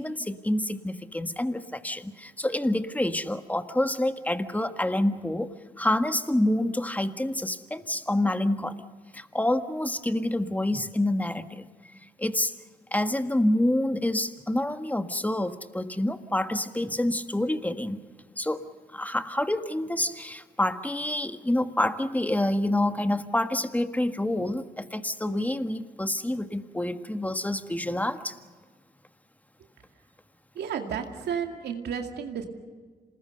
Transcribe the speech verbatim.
human sig- insignificance and reflection. So, in literature, authors like Edgar Allan Poe harness the moon to heighten suspense or melancholy, almost giving it a voice in the narrative. It's as if the moon is not only observed but you know participates in storytelling. So, how, how do you think this party, you know, party, uh, you know, kind of participatory role affects the way we perceive it in poetry versus visual art? Yeah, that's an interesting